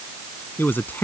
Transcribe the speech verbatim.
It was a